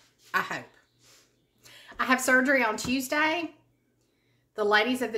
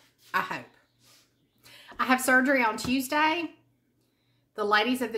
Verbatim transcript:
I hope. I have surgery on Tuesday. The ladies of the